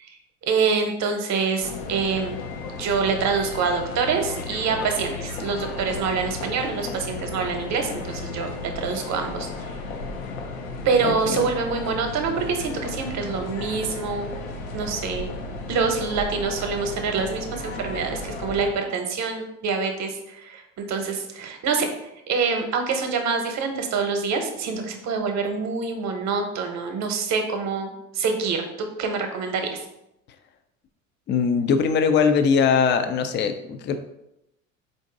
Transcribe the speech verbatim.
Eh, entonces, em, yo le traduzco a doctores y a pacientes. Los doctores no hablan español, los pacientes no hablan inglés, entonces yo le traduzco a ambos. Pero se vuelve muy monótono porque siento que siempre es lo mismo, no sé. Los latinos solemos tener las mismas enfermedades, que es como la hipertensión, diabetes. Entonces, no sé, eh, aunque son llamadas diferentes todos los días, siento que se puede volver muy monótono. No sé cómo seguir. ¿Tú qué me recomendarías? Mm, Yo primero igual vería, no sé,